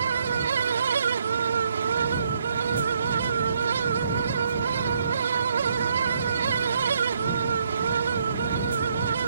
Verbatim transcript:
(no speech)